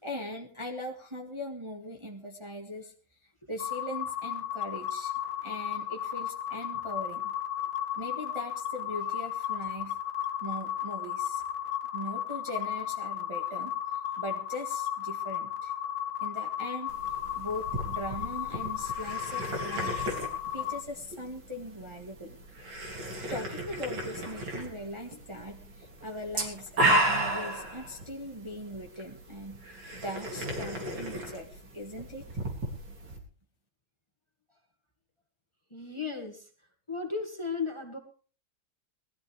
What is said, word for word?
And I love how your movie emphasizes resilience and courage, and it feels empowering. Maybe that's the beauty of life mo- movies. No two genres are better, but just different. In the end, both drama and slice of life teaches us something valuable. So, talking about this make me realize that our lives and movies are still being written, and that's comforting itself, isn't it? Yes, what you said about